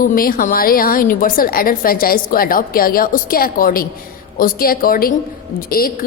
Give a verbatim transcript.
में हमारे यहाँ यूनिवर्सल एडल्ट फ्रेंचाइज को अडॉप्ट किया गया। उसके अकॉर्डिंग उसके अकॉर्डिंग एक